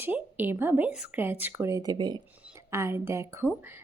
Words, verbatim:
এভাবে স্ক্র্যাচ করে দেবে। আর দেখো